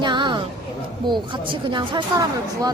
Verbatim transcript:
그냥 뭐 같이 그냥 살 사람을 구하는